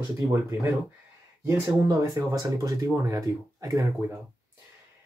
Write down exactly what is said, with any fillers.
positivo el primero y el segundo a veces os va a salir positivo o negativo. Hay que tener cuidado.